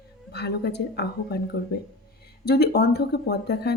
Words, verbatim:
ভালো কাজের আহ্বান করবে। যদি অন্ধকে পথ দেখান